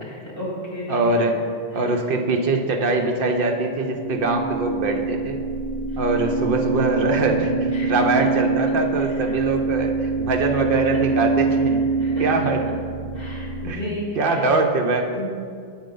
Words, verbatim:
Okay. और और उसके पीछे चटाई बिछाई जाती थी जिस पे गांव के लोग बैठते थे। और सुबह सुबह रामायण चलता था तो सभी लोग भजन वगैरह भी गाते थे। क्या क्या दौर थे वह।